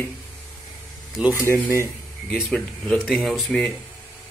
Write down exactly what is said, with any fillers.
low flame में gas पे रखते हैं और उसमें